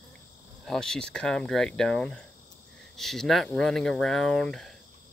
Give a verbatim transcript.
how she's calmed right down. She's not running around